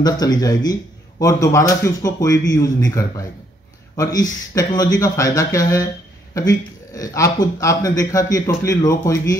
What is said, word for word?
अंदर चली जाएगी और दोबारा से उसको कोई भी यूज नहीं कर पाएगा। और इस टेक्नोलॉजी का फायदा क्या है, अभी आपको आपने देखा कि ये टोटली लॉक होगी